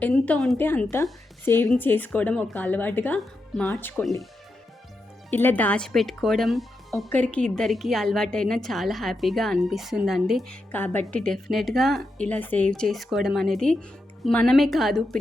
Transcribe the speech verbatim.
ఎంత ఉంటే అంత సేవింగ్ చేసుకోవడం ఒక అలవాటుగా మార్చుకోండి. ఇలా దాచిపెట్టుకోవడం ఒక్కరికి ఇద్దరికి అలవాటైనా చాలా హ్యాపీగా అనిపిస్తుందండి. కాబట్టి డెఫినెట్గా ఇలా సేవ్ చేసుకోవడం అనేది మనమే కాదు